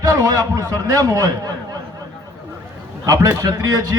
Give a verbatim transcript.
હોય આપણું સરનેમ હોય આપણે ક્ષત્રિય છીએ